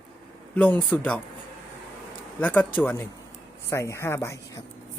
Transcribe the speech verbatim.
ลงสู่ดอกแล้วก็จั่วหนึ่งใส่ห้าใบครับ